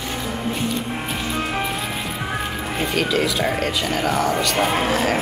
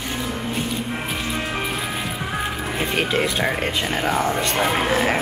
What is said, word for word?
If you do start itching at all, just let me know.